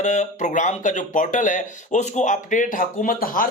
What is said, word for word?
programme का जो portal है उसको अपडेट हुकूमत हर